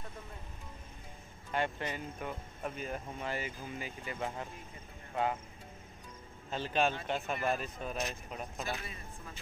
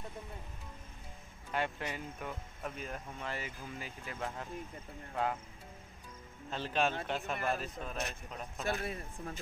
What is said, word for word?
Hi friend, तो अभी हम आए घूमने के लिए बाहर। वाह, हल्का हल्का सा बारिश हो रहा है, थोड़ा थोड़ा।